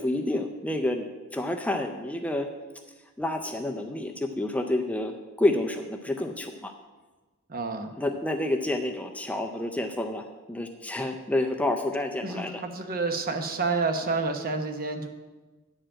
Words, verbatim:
不一定，那个主要还看你这个拉钱的能力。就比如说这个贵州省，那不是更穷吗？啊、那那那个建那种桥，不都建疯了？那那有多少负债建出来的？它这个山山呀山和山之间就